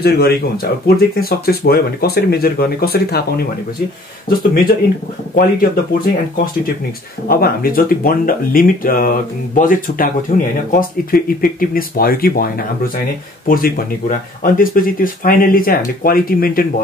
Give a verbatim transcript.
Major गरेको हुन्छ। अब प्रोजेक्ट चाहिँ सक्सेस भयो भने कसरी मेजर गर्ने, कसरी थाहा पाउने भनेपछि जस्तो measure in quality of the project end कस्ट टेक्निक्स। अब हामीले जति बन्ड लिमिट बजेट छुट्याएको थियो नि होइन, कस्ट इफेक्टिभनेस भयो कि भएन हाम्रो चाहिने प्रोजेक्ट भन्ने कुरा। अनि त्यसपछि त्यो फाइनली चाहिँ हामीले क्वालिटी मेन्टेन भयो